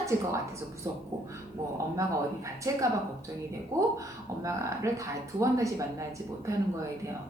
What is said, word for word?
질 것 같아서 무섭고, 뭐 엄마가 어디 다칠까봐 걱정이 되고, 엄마를 다 두 번 다시 만나지 못하는 거에 대한